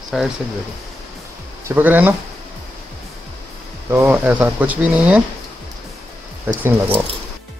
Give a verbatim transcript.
Side से भी देखो चिपक रहे हैं ना, तो ऐसा कुछ भी नहीं है, वैक्सीन लगवाओ।